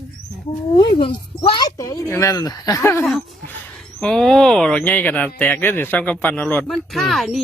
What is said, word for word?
โอ้ยมึงว้ายเตะดินั่นโอ้หลอกใหญ่ขนาดแตกได้ถึงซ้ำกำปั้นเอารถมันท่านี่